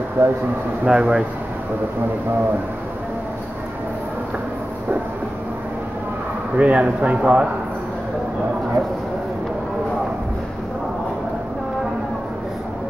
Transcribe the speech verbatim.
No worries. For the twenty-five. We're going down to twenty-five? Yeah, yep.